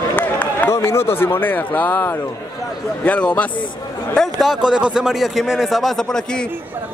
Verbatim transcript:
Dos minutos y moneda, claro. Y algo más. El taco de José María Jiménez avanza por aquí.